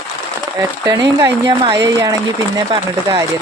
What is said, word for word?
എട്ടണിയും കഴിഞ്ഞാൽ മഴ ചെയ്യുകയാണെങ്കിൽ പിന്നെ പറഞ്ഞിട്ട് കാര്യം